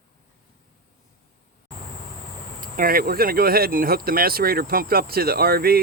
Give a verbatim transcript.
Alright, we're going to go ahead and hook the macerator pump up to the R V.